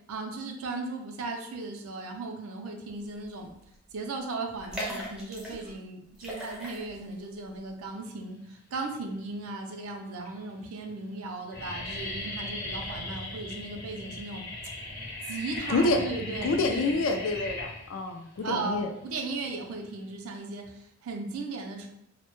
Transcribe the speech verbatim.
啊、呃，就是专注不下去的时候，然后可能会听一些那种节奏稍微缓慢的，可能就背景就是它的配乐可能就只有那个钢琴钢琴音啊这个样子，然后那种偏民谣的吧，就是音它就比较缓慢，或者是那个背景是那种吉他，古典对对古典音乐这类的，嗯，古典音乐、呃，古典音乐也会听，就像一些很经典的